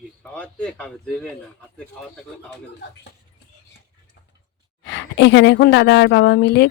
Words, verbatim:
এখানে এখন দাদা আর বাবা মিলে